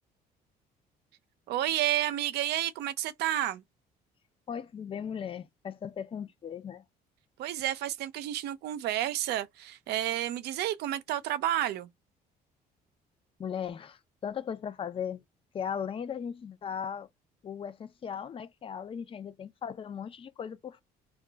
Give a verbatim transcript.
Oiê, amiga, e aí, como é que você tá? Oi, tudo bem, mulher? Faz tanto tempo que não te vejo, né? Pois é, faz tempo que a gente não conversa. É, me diz aí, como é que tá o trabalho? Mulher, tanta coisa para fazer, que além da gente dar o essencial, né, que é a aula, a gente ainda tem que fazer um monte de coisa por fora.